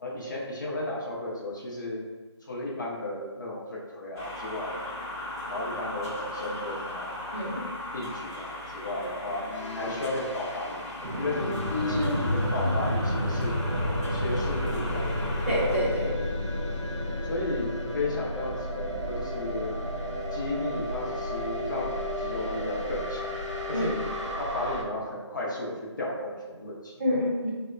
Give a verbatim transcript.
呃，以前以前我在打消费的时候，其实除了一般的那种腿推啊之外，然后一般的整身的硬举啊之外的话，还需要练爆发力。因为一级跟爆发力其实是切顺不一样的。对对对。所以可以想象成就是肌力它只是让你的肌肉力量更强，而且爆发力你要很快速的去调动全部的肌肉。嗯